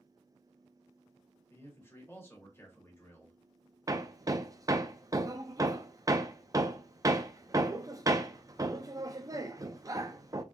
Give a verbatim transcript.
The infantry also were carefully drilled.